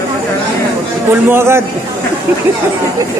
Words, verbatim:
Pull mo agad.